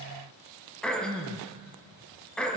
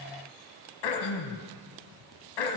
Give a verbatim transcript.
(no speech)